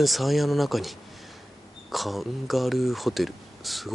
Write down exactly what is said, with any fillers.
山谷の中にカンガルーホテル、すごい。